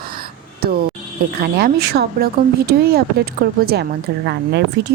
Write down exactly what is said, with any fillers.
তো এখানে আমি সব রকম ভিডিওই আপলোড করব, যেমন ধরো রান্নার ভিডিও,